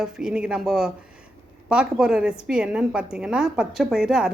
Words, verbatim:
இன்றைக்கி நம்ம பார்க்க போகிற ரெசிபி என்னன்னு பார்த்தீங்கன்னா பச்சை பயிறு